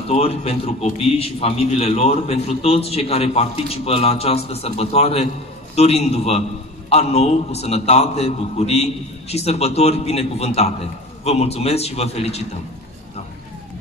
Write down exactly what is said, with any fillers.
pentru copii și familiile lor, pentru toți cei care participă la această sărbătoare, dorindu-vă an nou cu sănătate, bucurii și sărbători binecuvântate. Vă mulțumesc și vă felicităm!